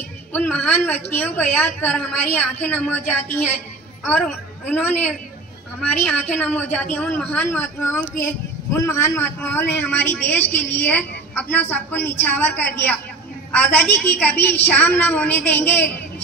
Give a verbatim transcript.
उन महान व्यक्तियों को याद कर हमारी आंखें नम हो जाती हैं और उन्होंने हमारी आंखें नम हो जाती हैं। उन महान महात्माओं के उन महान महात्माओं ने हमारी देश के लिए अपना सब कुछ निछावर कर दिया। आज़ादी की कभी शाम न होने देंगे।